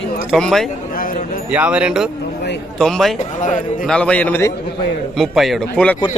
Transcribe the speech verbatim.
తొంభై యాభై రెండు తొంభై నలభై ఎనిమిది ముప్పై ఏడు పూల కుర్తి